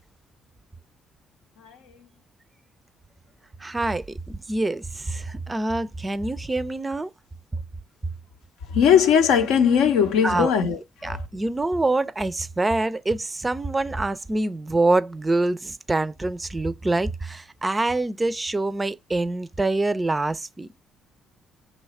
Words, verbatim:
Hi. Hi, yes. Uh, can you hear me now? Yes, yes, I can hear you. Please Ah, go ahead. okay, yeah. You know what? I swear, if someone asks me what girls' tantrums look like, I'll just show my entire last week.